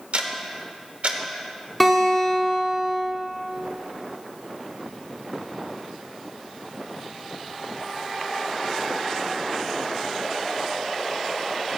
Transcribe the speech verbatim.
(no speech)